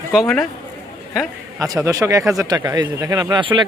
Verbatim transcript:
কম হয় না? হ্যাঁ আচ্ছা দর্শক এক হাজার টাকা। এই যে দেখেন আপনারা আসলে